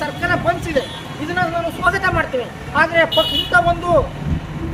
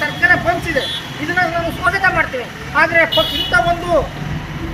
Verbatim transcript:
ಸರ್ಕಾರ ಬಂದಿದೆ, ಇದನ್ನ ನಾವು ಸ್ವಾಗತ ಮಾಡ್ತೀವಿ. ಆದರೆ ಇಂಥ ಒಂದು